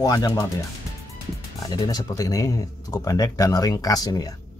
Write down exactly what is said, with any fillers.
panjang banget ya. Nah, jadi ini seperti ini, cukup pendek dan ringkas ini ya.